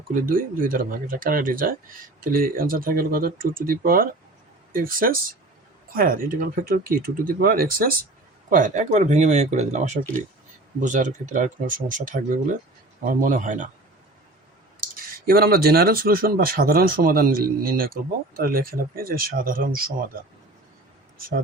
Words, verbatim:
করলে দুই দুই দ্বারা ভাগ, এটা কাটাকাটি যায়, তাহলে অ্যান্সার থাকে কত two to the power x S square. Integral factor কি two to the power x S square. একবারে ভেঙে ভেঙে করে দিলাম, আশা করি বোঝার ক্ষেত্রে আর কোনো সমস্যা থাকবে বলে আমার মনে হয় না। এবার আমরা জেনারেল সলিউশন বা সাধারণ সমাধান নির্ণয় করব। তাহলে এখানে আপনি যে সাধারণ সমাধান